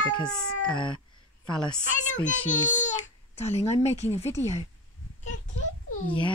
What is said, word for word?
because uh, Phallus species. Hello, species. Darling, I'm making a video. Yeah.